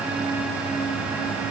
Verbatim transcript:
(no speech)